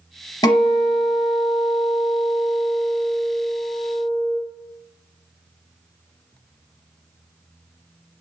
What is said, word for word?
(no speech)